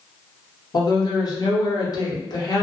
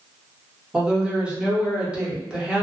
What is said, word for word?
Although there is nowhere a date, the Ham